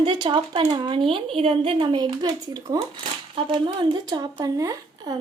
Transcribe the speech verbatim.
வந்து சாப் பண்ண ஆனியன், இது வந்து நம்ம எக் வச்சுருக்கோம். அப்புறமா வந்து சாப் பண்ண